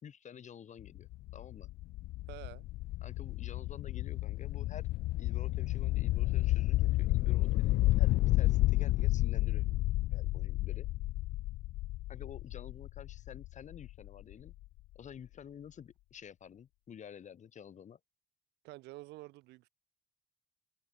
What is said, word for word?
yüz tane Can Ozan geliyor. Tamam mı? He. Kanka bu Can Ozan da geliyor kanka. Bu her İlber Ortaylı bir şey koyunca İlber Ortaylı sözünü getiriyor. İlber Ortaylı her bir tanesini teker teker sinirlendiriyor. Yani o İlber'i. Kanka o Can Ozan'a karşı sen, senden de yüz tane var diyelim. O zaman yüz taneyi nasıl bir şey yapardın? Müdahale ederdin Can Ozan'a? Kanka Can Ozan orada duygusal